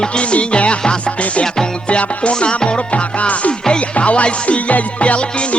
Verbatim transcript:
কিনিয়ে হাসতে দেখুন যে পোনা মোর ফাঁকা এই হাওয়াই পিঁয়াজ তেল কিনি